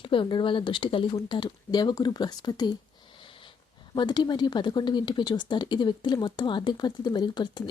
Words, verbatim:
పై ఉండడం వల్ల దృష్టి కలిగి ఉంటారు. దేవగురు బృహస్పతి మొదటి మరియు పదకొండవ ఇంటిపై చూస్తారు. ఇది వ్యక్తుల మొత్తం ఆర్థిక పరిస్థితి మెరుగుపరుస్తుంది.